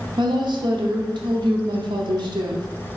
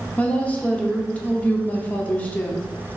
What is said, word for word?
My last letter told you of my father's death.